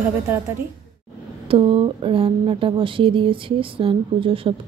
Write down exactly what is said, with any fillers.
হবে তাড়াতাড়ি। তো রান্নাটা বসিয়ে দিয়েছি, স্নান পুজো সব